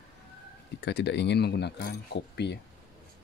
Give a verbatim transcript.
jika tidak ingin menggunakan kopi ya.